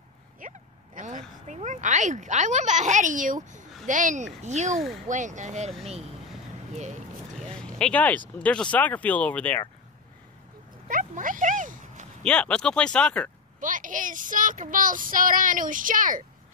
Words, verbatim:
Yeah, that's uh, actually worked. I, I went ahead of you, then you went ahead of me. Yeah, yeah, yeah. Hey guys, there's a soccer field over there. That's my thing. Yeah, let's go play soccer. But his soccer ball sewed onto his shirt.